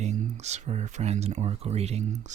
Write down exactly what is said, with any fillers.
for friends and oracle readings.